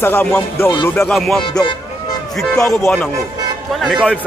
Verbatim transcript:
Saka moi, donc, l'obéga moi, donc, victoire au Boanango. Mais quand même,